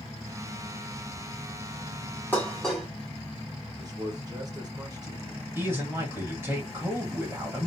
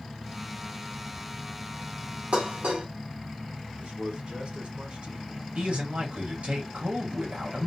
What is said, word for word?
This was just as much tea. He isn't likely to take cold without him.